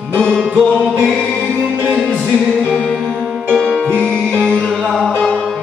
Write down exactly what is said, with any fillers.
nỗi con tim bên riêng